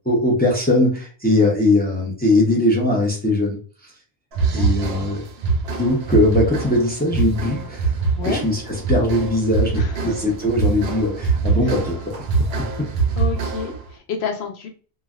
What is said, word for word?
aux aux personnes et heu et heu et aider les gens à rester jeunes et heu, donc heu, bah, quand il m'a dit ça, j'ai bu et je Ouais. me suis aspergé le visage de de cette eau, j'en ai bu, heu, un bon paquet, quoi. OK et tu as senti